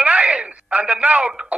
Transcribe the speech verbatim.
lions and the now